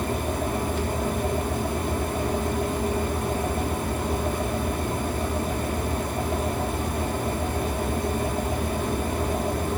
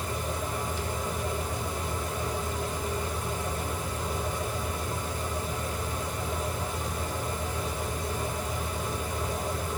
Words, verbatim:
(no speech)